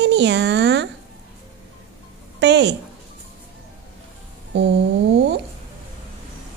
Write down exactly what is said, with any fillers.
Ini ya. P O